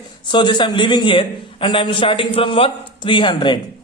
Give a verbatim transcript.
So just I'm leaving here and I'm starting from what? three hundred.